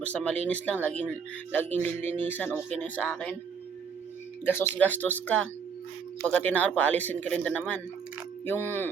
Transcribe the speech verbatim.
Basta malinis lang, laging, laging lilinisan, okay na sa akin. Gastos-gastos ka. Pagka tinaor, paalisin ka rin na naman. Yung